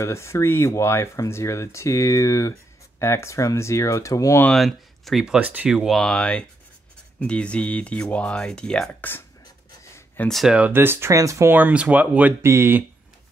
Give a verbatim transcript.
to three, y from zero to two, x from zero to one, three plus two y, dz, dy, dx. And so this transforms what would be